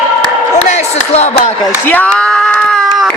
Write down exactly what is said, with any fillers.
Un es esmu labākais! Jā!